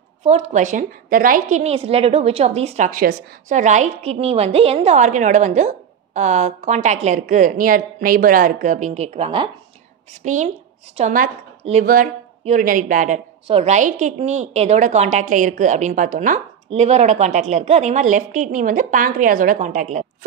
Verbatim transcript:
Fourth question, the right kidney is related to which of these structures? So right kidney வந்து எந்த ஆர்கனோட வந்து காண்டாக்டில் இருக்குது, near நெய்பராக இருக்குது அப்படின்னு கேட்குறாங்க. Spleen, stomach, liver, urinary bladder. So right kidney எதோட காண்டாக்டில் இருக்குது அப்படின்னு பார்த்தோம்னா லிவரோட காண்டாக்டில் இருக்குது. அதே மாதிரி லெஃப்ட் கிட்னி வந்து பேங்க்ரியாஸோட காண்டாக்டில் இருக்குது.